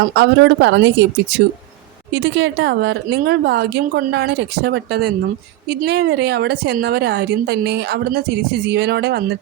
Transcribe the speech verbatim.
അവരോട് പറഞ്ഞു കേൾപ്പിച്ചു. ഇത് കേട്ട അവർ നിങ്ങൾ ഭാഗ്യം കൊണ്ടാണ് രക്ഷപ്പെട്ടതെന്നും ഇന്നേ വരെ അവിടെ ചെന്നവരാരും തന്നെ അവിടുന്ന് തിരിച്ച് ജീവനോടെ വന്നിട്ടില്ല